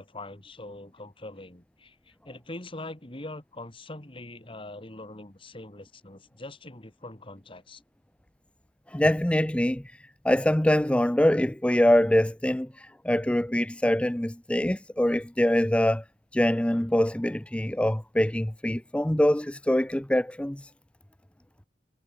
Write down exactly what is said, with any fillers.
find so compelling. It feels like we are constantly uh, relearning the same lessons, just in different contexts. Definitely, I sometimes wonder if we are destined uh, to repeat certain mistakes or if there is a genuine possibility of breaking free from those historical patterns.